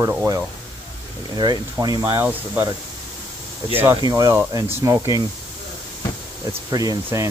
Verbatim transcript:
to oil. Right, in twenty miles, about a it's yeah. sucking oil and smoking. It's pretty insane.